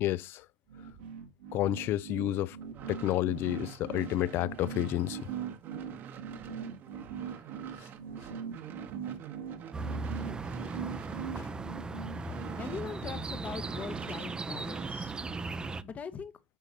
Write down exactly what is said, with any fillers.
Yes, conscious use of technology is the ultimate act of agency. Everyone talks about work life balance, but I think